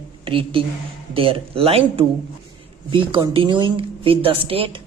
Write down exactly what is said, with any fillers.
treating their line to be continuing with the state